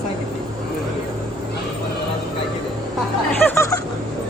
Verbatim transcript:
काय केलं